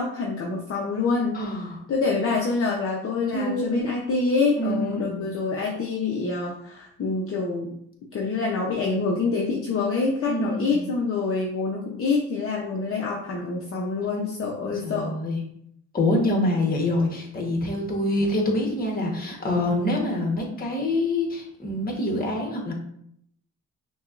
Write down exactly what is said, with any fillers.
học hẳn cả một phòng luôn. Ờ. Tôi kể với bà chưa nhở là tôi làm cho bên i tê ấy. Ừm, Ờ, ừm, đợt ừm. vừa rồi i tê bị ờ, ừm, kiểu kiểu như là nó bị ảnh hưởng kinh tế thị trường ấy, khách nó ít Ừm. xong rồi vốn nó cũng ít, thế là vừa mới lay off hẳn cả một phòng luôn, sợ ơi Trời sợ. ơi! Ủa, nhưng mà vậy rồi, tại vì theo tôi theo tôi biết nha là, ờ, nếu mà mấy cái, mấy cái dự án hoặc là